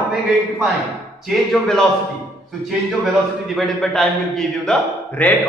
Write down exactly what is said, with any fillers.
we are going to find change of velocity. So change of velocity divided by time will give you the rate